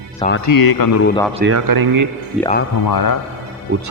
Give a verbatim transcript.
साथ ही एक अनुरोध आपसे यह करेंगे कि आप हमारा